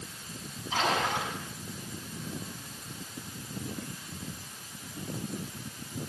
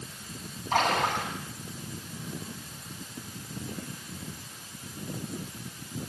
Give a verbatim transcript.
(no speech)